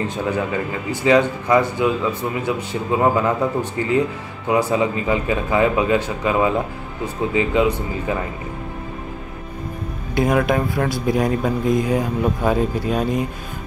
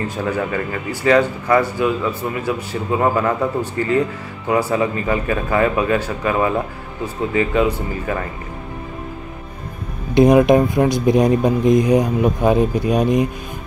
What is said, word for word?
इंशाल्लाह जा करेंगे। तो इसलिए आज खास जो रसूल में जब शीरकुरमा बना था तो उसके लिए थोड़ा सा अलग निकाल के रखा है बगैर शक्कर वाला, तो उसको देखकर उसे मिलकर आएंगे। डिनर टाइम फ्रेंड्स, बिरयानी बन गई है, हम लोग खा रहे बिरयानी